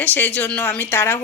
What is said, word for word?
সেই জন্য আমি তাড়াহুড়ো